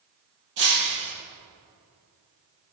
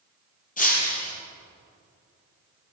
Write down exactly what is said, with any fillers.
(no speech)